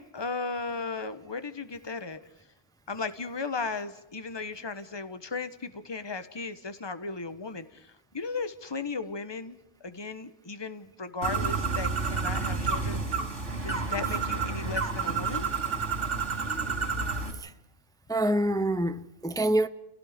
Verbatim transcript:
Uh, where did you get that at? I'm like, you realize, even though you're trying to say, well, trans people can't have kids, that's not really a woman. You know, there's plenty of women, again, even regardless, that cannot have children. Does that make you any less than a woman? Um, can you